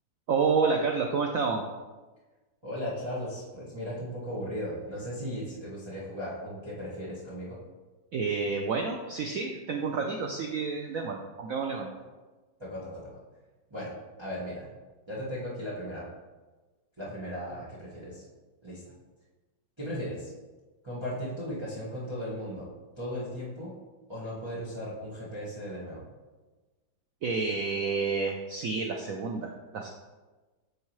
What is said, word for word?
Hola Carlos, ¿cómo estamos? Hola Charles, pues mira que un poco aburrido. No sé si, si te gustaría jugar un qué prefieres conmigo. Eh, bueno, sí, sí, tengo un ratito, así que démosle, pongámosle bueno. Toco, toco, toco. Bueno, a ver, mira. Ya te tengo aquí la primera, la primera qué prefieres. Lista. ¿Qué prefieres? ¿Compartir tu ubicación con todo el mundo todo el tiempo o no poder usar un G P S de nuevo? Eh, sí, la segunda. La-